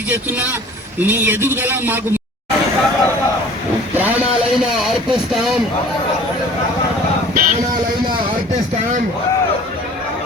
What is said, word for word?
చేస్తున్నా నీ ఎదుగుదల మాకు ప్రాణాలైనా అర్పిస్తాం ప్రాణాలైనా అర్పిస్తాం